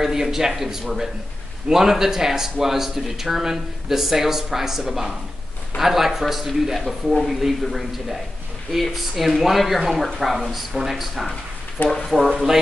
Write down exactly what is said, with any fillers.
The objectives were written. One of the tasks was to determine the sales price of a bond. I'd like for us to do that before we leave the room today. It's in one of your homework problems for next time, for, for later.